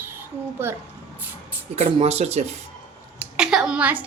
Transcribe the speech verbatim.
Super. ఇక్కడ master chef master